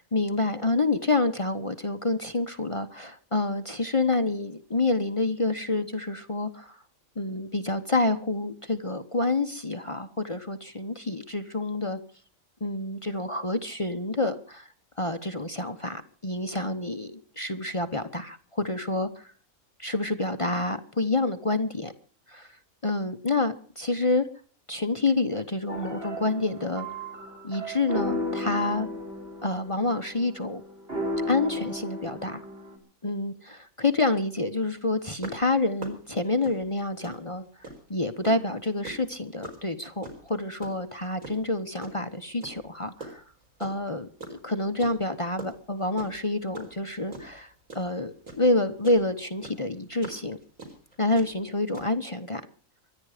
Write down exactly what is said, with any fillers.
明白，啊，那你这样讲我就更清楚了。呃，其实那你面临的一个是就是说，嗯，比较在乎这个关系哈，或者说群体之中的，嗯，这种合群的，呃，这种想法，影响你是不是要表达，或者说是不是表达不一样的观点。嗯，那其实群体里的这种某种观点的一致呢，它呃往往是一种安全性的表达。嗯，可以这样理解，就是说其他人前面的人那样讲呢，也不代表这个事情的对错，或者说他真正想法的需求哈。呃，可能这样表达往往往是一种就是呃为了为了群体的一致性，那他是寻求一种安全感。